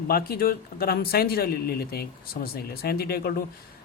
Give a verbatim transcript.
बाकी जो अगर हम साइन थीटा ले लेते हैं समझने के लिए, साइन थीटा इक्वल टू